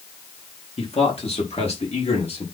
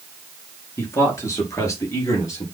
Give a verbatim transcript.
He fought to suppress the eagerness and